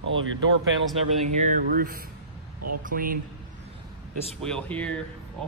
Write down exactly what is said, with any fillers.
All of your door panels and everything here, roof all clean. This wheel here,